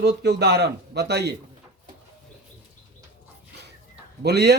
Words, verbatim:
स्रोत के उदाहरण बताइए, बोलिए।